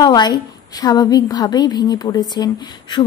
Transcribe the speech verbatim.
পাওয়ায় স্বাভাবিকভাবেই ভেঙে পড়েছেন।